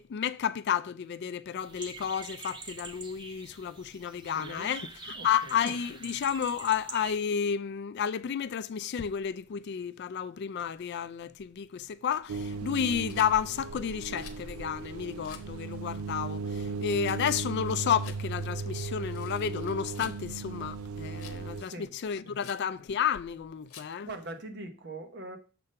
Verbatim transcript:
Mi è capitato di vedere però delle cose fatte da lui sulla cucina vegana, eh? Ai, diciamo, ai, alle prime trasmissioni, quelle di cui ti parlavo prima, Real T V, queste qua, lui dava un sacco di ricette vegane, mi ricordo che lo guardavo, e adesso non lo so perché la trasmissione non la vedo, nonostante insomma è una trasmissione che dura da tanti anni comunque. Eh? Guarda, ti dico... Eh...